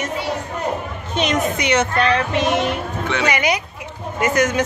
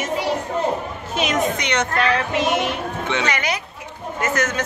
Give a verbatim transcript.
Kinesiotherapy Clinic. Clinic. This is